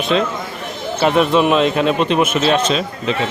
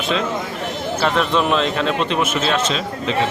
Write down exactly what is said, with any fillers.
কাজের জন্য এখানে প্রতি বছরই আসে দেখেন।